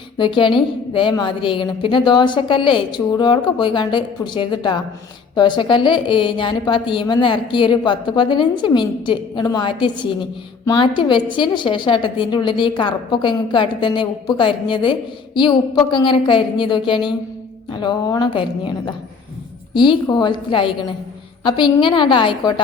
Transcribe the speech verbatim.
നോക്കിയാണ് ഇതേമാതിരി ആയിരിക്കണം. പിന്നെ ദോശക്കല്ലേ ചൂടോടൊക്കെ പോയി കണ്ട് പിടിച്ചരുത് കേട്ടോ. ദോശക്കല്ല് ഞാനിപ്പോൾ ആ തീമെന്ന് ഇറക്കി ഒരു പത്ത് പതിനഞ്ച് മിനിറ്റ് ഇങ്ങോട്ട് മാറ്റി വെച്ചീനി. മാറ്റി വെച്ചതിന് ശേഷമായിട്ട് ഇതിൻ്റെ ഉള്ളിൽ ഈ കറുപ്പൊക്കെ ഇങ്ങനെ കാട്ടി തന്നെ ഉപ്പ് കരിഞ്ഞത്. ഈ ഉപ്പൊക്കെ ഇങ്ങനെ കരിഞ്ഞ് നോക്കിയാണ് നല്ലോണം കരിഞ്ഞാണ് ഇതാ ഈ കോലത്തിലായിക്കണ്. അപ്പോൾ ഇങ്ങനെ അവിടെ ആയിക്കോട്ടെ.